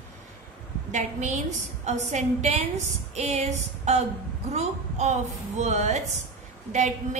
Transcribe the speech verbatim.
That means a sentence is a group of words that make